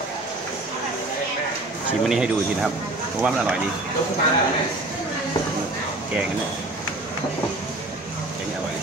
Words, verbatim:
ชิมอันนี้ให้ดูทีนะครับเพราะว่ามันอร่อยดีแกงกันเนี่ยแกงอร่อย